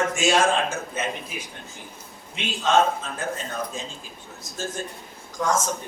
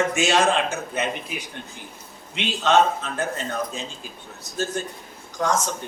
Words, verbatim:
They are under gravitational field. We are under an organic influence. So there is a class of